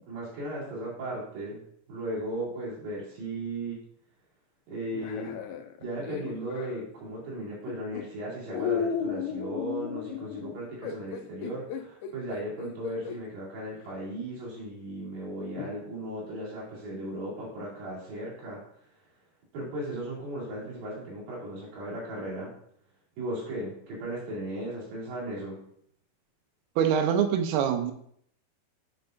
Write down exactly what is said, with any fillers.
Más que nada está esa parte. Luego, pues ver si eh, ya dependiendo de cómo termine pues la universidad, si se hago la titulación o si consigo prácticas en el exterior, pues ya de pronto ver si me quedo acá en el país o si me voy a algún otro, ya sea pues de Europa, por acá cerca. Pero pues esos son como los planes principales que tengo para cuando se acabe la carrera. ¿Y vos qué? ¿Qué planes tenés? ¿Has pensado en eso? Pues la verdad no he pensado.